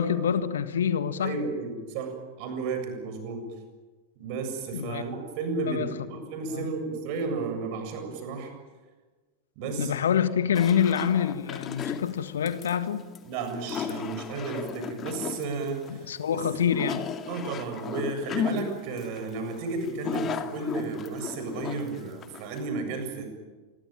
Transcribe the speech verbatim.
واكد برضه كان فيه هو صح. ايوه صح، عمرو واكد مظبوط. بس فالفيلم ابيض من خط. افلام السينما اه المصريه انا انا بعشقه بصراحه. انا بس بحاول افتكر مين اللي عامل الموسيقى التصويريه بتاعته. لا مش مش قادر افتكر، بس اه بس هو بس خطير يعني. اه طبعا. وخلي بالك آه، لما تيجي تتكلم في كل ممثل غير في انهي مجال في